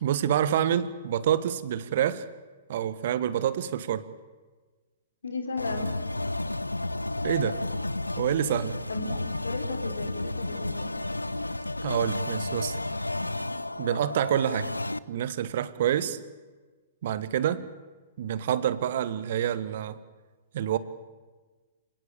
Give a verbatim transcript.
بصي، بعرف اعمل بطاطس بالفراخ او فراخ بالبطاطس في الفرن. دي سهلة أوي. ايه ده؟ هو ايه اللي سهل؟ طب لا، طريقتك ازاي طريقتك ازاي؟ هقول لك ماشي. بصي، بنقطع كل حاجه، بنغسل الفراخ كويس. بعد كده بنحضر بقى اللي هي ال- الواقع.